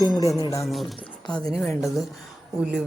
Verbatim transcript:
കൂടി ഒന്ന് ഇടാമെന്ന് ഓർത്ത്. അപ്പോൾ അതിന് വേണ്ടത് ഉലുവ,